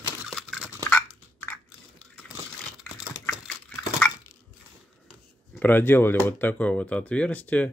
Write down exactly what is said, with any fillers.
Проделали вот такое вот отверстие.